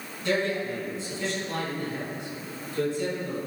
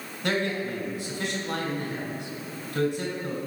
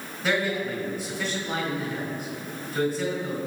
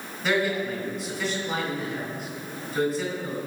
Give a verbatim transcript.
There yet may be sufficient light in the heavens to exhibit